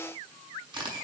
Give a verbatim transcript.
(no speech)